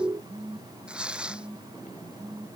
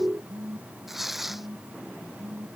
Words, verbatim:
(no speech)